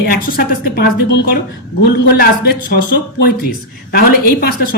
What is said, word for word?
একশো সাতাশকে পাঁচ দিয়ে গুণ করো, গুণ করলে আসবে ছশো পঁয়ত্রিশ। তাহলে এই পাঁচটা